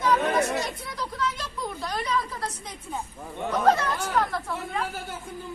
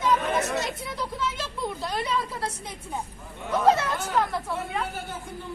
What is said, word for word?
Arkadaşın etine dokunan yok mu burada? Ölü arkadaşın etine. Bu kadar açık anlatalım ya.